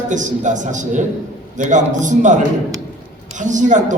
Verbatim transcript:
됐습니다. 사실 내가 무슨 말을 한 시간 동안